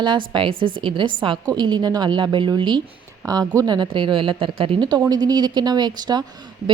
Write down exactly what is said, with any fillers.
Masala spices ಇದ್ದರೆ ಸಾಕು. ಇಲ್ಲಿ ನಾನು ಅಲ್ಲ ಬೆಳ್ಳುಳ್ಳಿ ಹಾಗೂ ನನ್ನ ಹತ್ರ ಇರೋ ಎಲ್ಲ ತರಕಾರಿನೂ ತೊಗೊಂಡಿದ್ದೀನಿ. ಇದಕ್ಕೆ ನಾವು ಎಕ್ಸ್ಟ್ರಾ